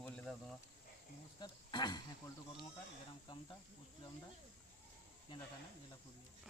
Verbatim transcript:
বললে দাও তোমরা। নমস্কার, পল্টু কর্মকার, গ্রাম কামতা, পোস্ট জামদা, কেন্দ্র থানা, জেলা পুরুলিয়া।